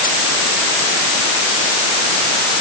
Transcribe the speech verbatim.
(no speech)